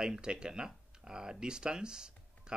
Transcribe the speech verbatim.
time taken, uh, distance